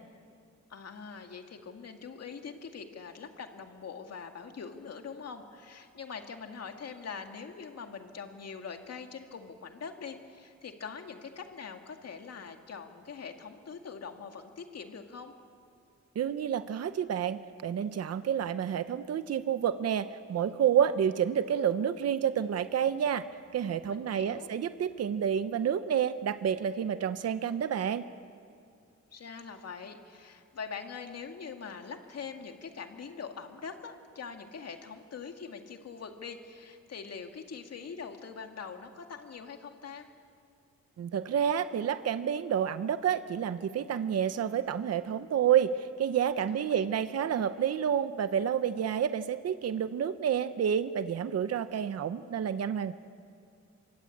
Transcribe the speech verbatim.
À, vậy thì cũng nên chú ý đến cái việc, à, lắp đặt đồng bộ và bảo dưỡng nữa, đúng không? Nhưng mà cho mình hỏi thêm là nếu như mà mình trồng nhiều loại cây trên cùng một mảnh đất đi, thì có những cái cách nào có thể là chọn cái hệ thống tưới tự động mà vẫn tiết kiệm được không? Đương nhiên là có chứ bạn. Bạn nên chọn cái loại mà hệ thống tưới chia khu vực nè. Mỗi khu á, điều chỉnh được cái lượng nước riêng cho từng loại cây nha. Cái hệ thống Mình này á, sẽ hiểu. giúp tiết kiệm điện và nước nè, đặc biệt là khi mà trồng xen canh đó bạn. Ra là vậy. Vậy bạn ơi, nếu như mà lắp thêm những cái cảm biến độ ẩm đất á, cho những cái hệ thống tưới khi mà chia khu vực đi, thì liệu cái chi phí đầu tư ban đầu nó có tăng nhiều hay không ta? Ừ, thực ra á, thì lắp cảm biến độ ẩm đất á, chỉ làm chi phí tăng nhẹ so với tổng hệ thống thôi. Cái giá cảm biến hiện nay khá là hợp lý luôn, và về lâu về dài á, bạn sẽ tiết kiệm được nước nè, điện và giảm rủi ro cây hỏng, nên là nhanh hoàn